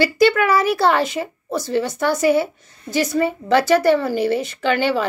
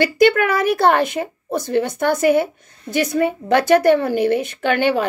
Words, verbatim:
वित्तीय प्रणाली का आशय उस व्यवस्था से है जिसमें बचत एवं निवेश करने वाले